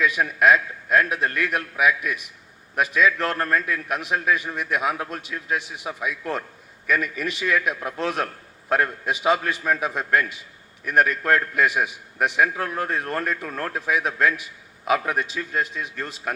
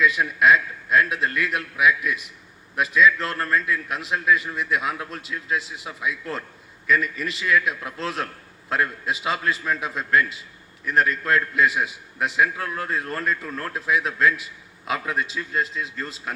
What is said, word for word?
Education Act and the legal practice, the state government, in consultation with the Honorable Chief Justice of High Court, can initiate a proposal for establishment of a bench in the required places. The central rule is only to notify the bench after the Chief Justice gives consent.